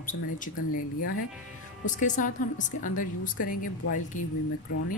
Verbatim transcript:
से मैंने चिकन ले लिया है। उसके साथ हम इसके अंदर यूज़ करेंगे बॉयल की हुई मैक्रोनी।